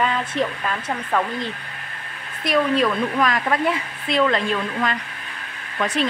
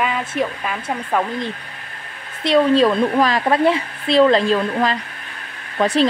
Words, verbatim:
ba triệu tám trăm sáu mươi nghìn. Siêu nhiều nụ hoa các bác nhé. Siêu là nhiều nụ hoa. Quá trình